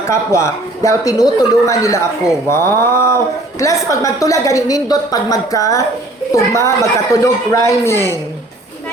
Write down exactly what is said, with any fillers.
kapwa, daw tinutulungan nila ako. Wow! Class, pag magtula, ganin nindot pag magka, tugma, magkatunog, rhyming.